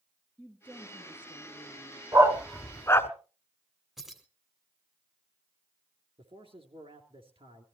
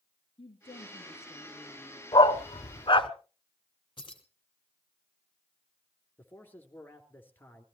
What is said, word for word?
You don't understand. The forces were at this time